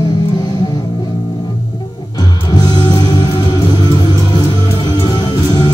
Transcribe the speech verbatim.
(no speech)